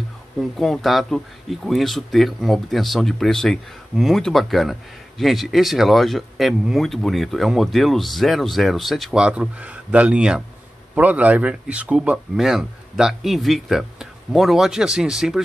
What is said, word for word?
um contato e com isso ter uma obtenção de preço aí muito bacana. Gente, esse relógio é muito bonito, é um modelo zero zero sete quatro da linha ProDriver Scuba Man da Invicta. Motorwatch assim, sempre